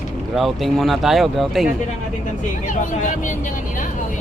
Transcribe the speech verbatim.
Grouting muna tayo, grouting. Kasi lang ating tansi. May baka.